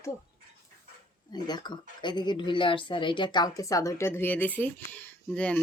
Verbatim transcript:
তো এই দেখো এদিকে ঢুলে আসছে, আর এইটা কালকে চাদরটা ধুয়ে দিছি যে